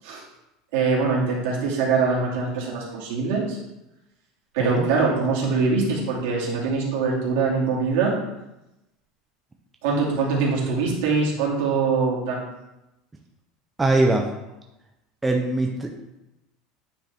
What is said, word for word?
Eh, bueno, intentasteis sacar a las máquinas pesadas posibles, pero claro, ¿cómo sobrevivisteis? Porque si no tenéis cobertura ni comida, ¿cuánto, cuánto tiempo estuvisteis? ¿Cuánto...? Ahí va. En mi,